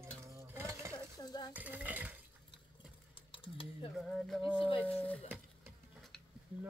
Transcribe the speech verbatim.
Ja, das heißt schon sagen. Ist soweit schon gesagt.